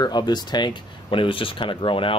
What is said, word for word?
of this tank when it was just kind of growing out.